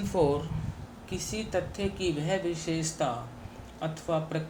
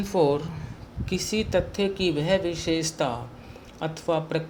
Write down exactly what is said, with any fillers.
four, किसी तथ्य की वह विशेषता अथवा प्रक्रिया